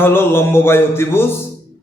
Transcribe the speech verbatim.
হলো লম্ববায়ু ত্রিভুজ।